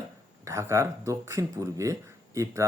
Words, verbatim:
ঢাকার দক্ষিণ পূর্বে এই